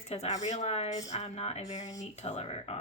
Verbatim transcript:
because I realize I'm not a very neat colorer.